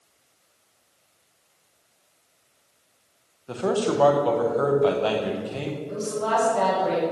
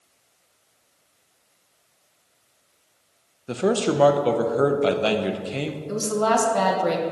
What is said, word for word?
The first remark overheard by Lanyard came... It was the last bad break